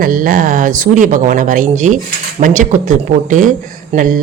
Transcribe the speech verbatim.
நல்லா சூரிய பகவானை வரைஞ்சி மஞ்சள் கொத்து போட்டு நல்லா